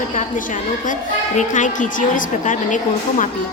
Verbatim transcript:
काप निशानों पर रेखाएं खींची और इस प्रकार बने कोण को मापी।